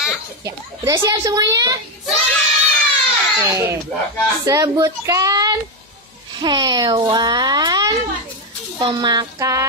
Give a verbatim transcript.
Ya. Udah siap semuanya? Oke. Sebutkan hewan pemakan